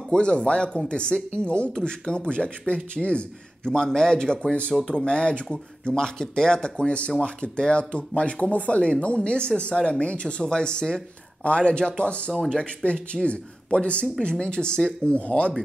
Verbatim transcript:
coisa vai acontecer em outros campos de expertise, de uma médica conhecer outro médico, de uma arquiteta conhecer um arquiteto. Mas como eu falei, não necessariamente isso vai ser a área de atuação, de expertise. Pode simplesmente ser um hobby